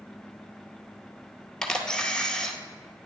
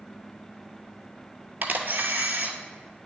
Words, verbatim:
(no speech)